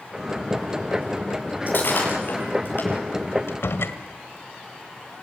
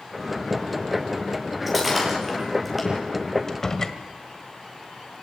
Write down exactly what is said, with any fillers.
(no speech)